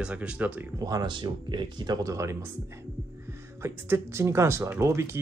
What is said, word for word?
制作してたというお話を聞いたことがありますね。はい、ステッチに関してはロー引き